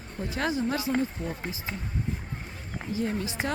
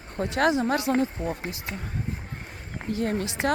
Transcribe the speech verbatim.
Хоча замерзло не повністю. Є місця,